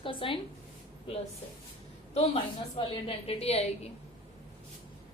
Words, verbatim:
का sign plus है तो माइनस वाली आइडेंटिटी आएगी।